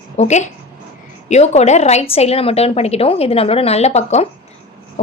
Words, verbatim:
Okay, யோக்கோட right சைடில் நம்ம turn பண்ணிக்கிட்டோம். இது நம்மளோட நல்ல பக்கம்.